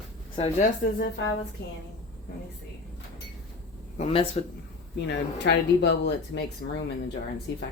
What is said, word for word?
So just as if I was canning. Let me see. I'll mess with, you know, try to debubble it to make some room in the jar and see if I